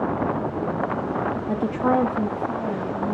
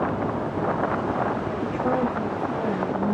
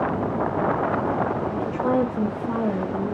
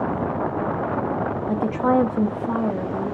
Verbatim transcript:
Like the triumph in fire.